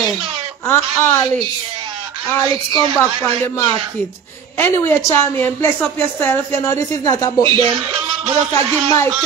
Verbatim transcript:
And Alex. Alex come back from the market. Anyway, Charmian, bless up yourself. You know, this is not about them. I just give my